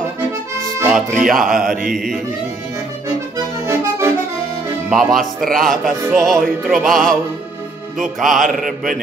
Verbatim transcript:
spatriari. Ma va strada soi trovau do Carmen